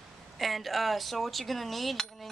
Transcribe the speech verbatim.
And uh, so what you're gonna need, you're gonna